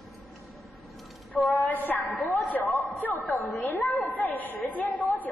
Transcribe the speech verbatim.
托儿想多久就等于浪费时间多久。